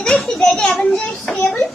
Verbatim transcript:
This is the Avengers table.